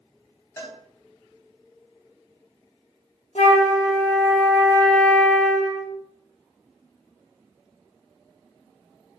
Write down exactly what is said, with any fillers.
(no speech)